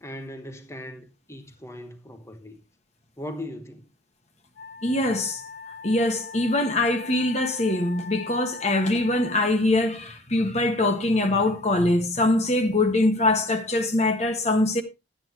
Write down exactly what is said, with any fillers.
and understand each point properly. What do you think? Yes, yes, even I feel the same because everyone I hear people talking about college. Some say good infrastructures matter, some say